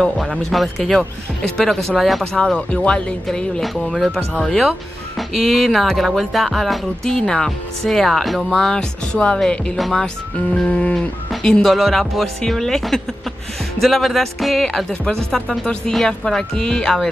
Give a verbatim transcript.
o a la misma vez que yo. Espero que se lo haya pasado igual de increíble como me lo he pasado yo. Y nada, que la vuelta a la rutina sea lo más suave y lo más mmm, indolora posible. Yo la verdad es que después de estar tantos días por aquí, a ver,